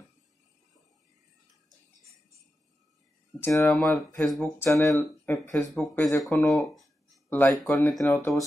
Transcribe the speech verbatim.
যারা আমার Facebook channel Facebook page এখনো লাইক করেনি তারা অবশ্যই